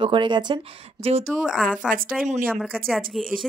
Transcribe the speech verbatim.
করে গেছেন। যেহেতু ফার্স্ট টাইম উনি আমার কাছে আজকে এসে